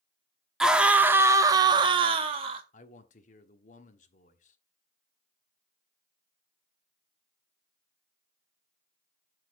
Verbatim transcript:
Ah! I want to hear the woman's voice.